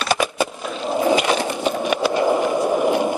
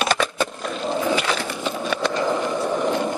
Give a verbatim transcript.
(no speech)